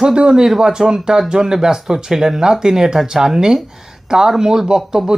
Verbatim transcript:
সংসদীয় নির্বাচনটার জন্য ব্যস্ত ছিলেন না, তিনি এটা চাননি। তার মূল বক্তব্য